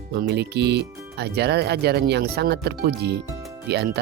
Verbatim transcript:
memiliki ajaran-ajaran yang sangat terpuji. Di antara